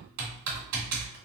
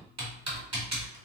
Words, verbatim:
(no speech)